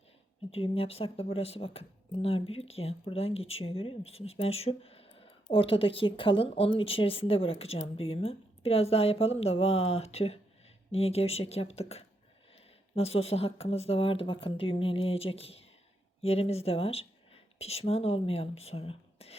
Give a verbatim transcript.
Düğüm yapsak da burası bakın. Bunlar büyük ya. Buradan geçiyor, görüyor musunuz? Ben şu ortadaki kalın onun içerisinde bırakacağım düğümü. Biraz daha yapalım da vah tüh. Niye gevşek yaptık? Nasıl olsa hakkımız da vardı. Bakın düğümleyecek yerimiz de var. Pişman olmayalım sonra.